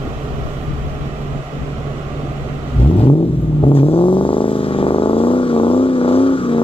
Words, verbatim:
(no speech)